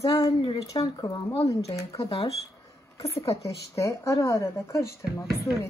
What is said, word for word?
Güzel reçel kıvamı alıncaya kadar kısık ateşte ara ara da karıştırmak suretiyle